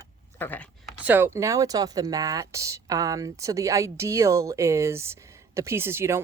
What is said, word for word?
Okay, so now it's off the mat. Um, so the ideal is the pieces you don't